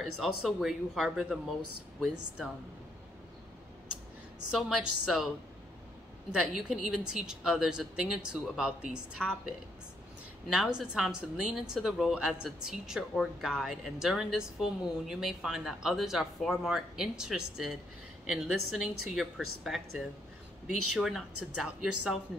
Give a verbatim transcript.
is also where you harbor the most wisdom. So much so that you can even teach others a thing or two about these topics. Now is the time to lean into the role as a teacher or guide, and during this full moon, you may find that others are far more interested in listening to your perspective. Be sure not to doubt yourself